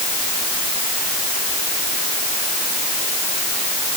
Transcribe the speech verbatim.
(no speech)